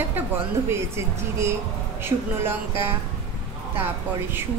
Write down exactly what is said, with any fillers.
একটা গন্ধ পেয়েছে, জিরে, শুকনো লঙ্কা, তারপরে